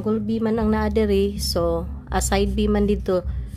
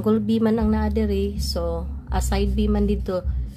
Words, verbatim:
angle B man ang naa diri, so a side B man dito,